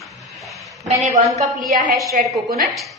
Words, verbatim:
मैंने one cup लिया है श्रेड कोकोनट।